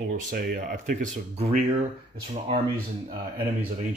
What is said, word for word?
or say, uh, I think it's a Greer. It's from the armies and uh, enemies of ancient